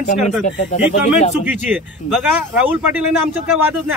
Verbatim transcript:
ही comment चुकीची आहे. बघा राहुल पाटील आणि आमच्यात काय वादच नाही.